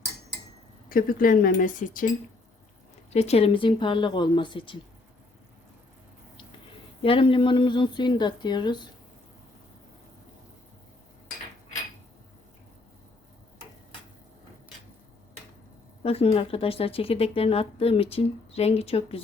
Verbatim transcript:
köpüklenmemesi için, reçelimizin parlak olması için. Yarım limonumuzun suyunu da atıyoruz. Bakın arkadaşlar, çekirdeklerini attığım için rengi çok güzel.